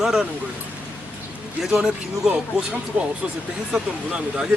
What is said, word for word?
문화라는 거예요. 예전에 비누가 없고 샴푸가 없었을 때 했었던 문화입니다.